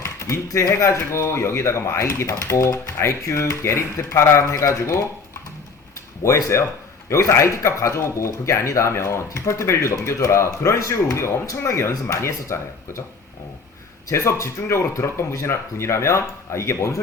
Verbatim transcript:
인트 해가지고 여기다가 뭐 아이디 받고 아이큐 게린트 파람 해가지고 뭐 했어요? 여기서 아이디 값 가져오고 그게 아니다 하면 디폴트 밸류 넘겨줘라. 그런 식으로 우리가 엄청나게 연습 많이 했었잖아요. 그죠? 어. 제 수업 집중적으로 들었던 분이라면 아 이게 뭔 소리